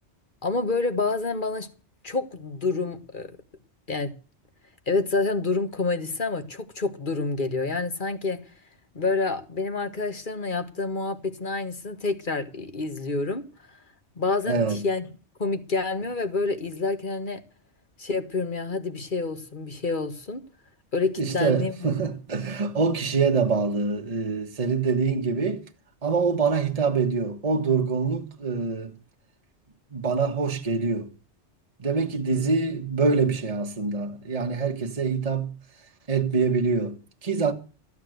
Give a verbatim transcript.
Ama böyle bazen bana çok durum e, yani evet zaten durum komedisi ama çok çok durum geliyor. Yani sanki böyle benim arkadaşlarımla yaptığım muhabbetin aynısını tekrar izliyorum. Bazen Evet. yani komik gelmiyor ve böyle izlerken hani şey yapıyorum ya, hadi bir şey olsun bir şey olsun. Öyle İşte kitlendiğim. o kişiye de bağlı. Ee, senin dediğin gibi. Ama o bana hitap ediyor. O durgunluk e, bana hoş geliyor. Demek ki dizi böyle bir şey aslında. Yani herkese hitap etmeyebiliyor. Ki zaten